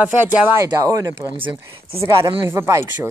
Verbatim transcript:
Er fährt ja weiter, ohne Bremsung. Sie ist gerade an mir vorbeigeschossen.